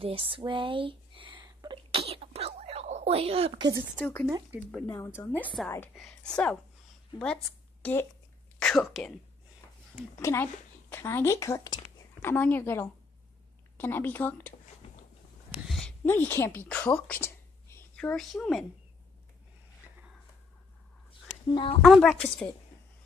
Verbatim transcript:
this way, but I can't pull it all the way up because it's still connected, but now it's on this side. So, let's get cooking. Can I, can I get cooked? I'm on your griddle. Can I be cooked? No, you can't be cooked. You're a human. No, I'm a breakfast food.